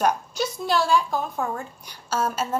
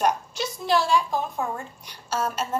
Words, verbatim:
So just know that going forward. Um, and then